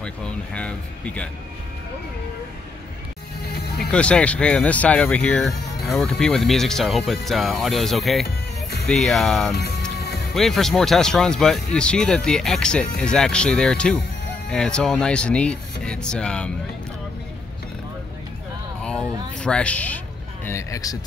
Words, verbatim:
Cyclone have begun. Coast Excavator on this side over here. Uh, we're competing with the music, so I hope it uh, audio is okay. The um, waiting for some more test runs, but you see that the exit is actually there too, and it's all nice and neat. It's um, all fresh, and it exits